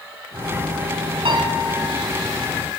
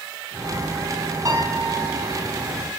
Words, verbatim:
(no speech)